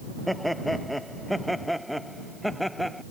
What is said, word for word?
(no speech)